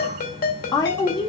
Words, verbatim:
I O U